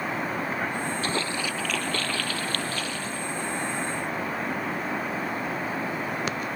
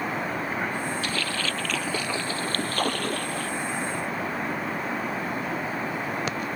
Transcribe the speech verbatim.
(no speech)